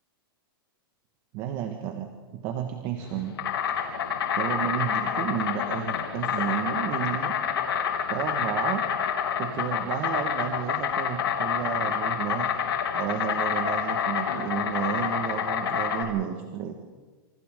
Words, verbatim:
Verdade, cara. Eu tava aqui pensando, pelo menos de comida, a gente pensando no mínimo, provar, porque na realidade essa coisa que quando ela é mais nova, ela já mora mais em cima, em um ano e alguns meses por aí.